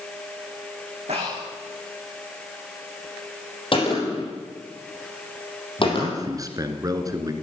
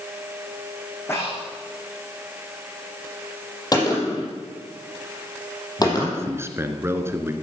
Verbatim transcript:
Things spend relatively